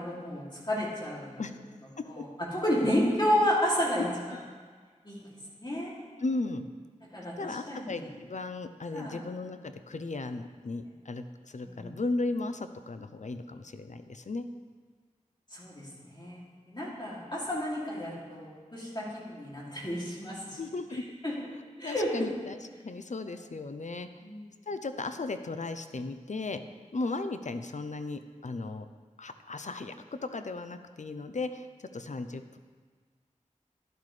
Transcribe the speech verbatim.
でもう疲れちゃうのと、まあ、特に勉強は朝が一番いいですね。うん。だからだから確か朝がに、一番あの自分の中でクリアにあるするから分類も朝とかの方がいいのかもしれないですね。そうですね。なんか朝何かやると得した気分になったりしますし。確かに確かにそうですよね。そしたらちょっと朝でトライしてみて、もう前みたいにそんなにあのは朝早くとかではなくていいので、ちょっとさんじゅっぷん